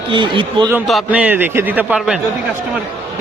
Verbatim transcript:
কি ঈদ পর্যন্ত আপনি রেখে দিতে পারবেন? যদি কাস্টমার